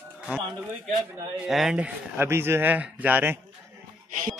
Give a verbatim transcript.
हम एंड अभी जो है जा रहे हैं